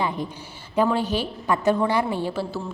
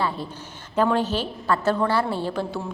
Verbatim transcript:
आहे, त्यामुळे हे पातळ होणार नाही आहे, पण तुम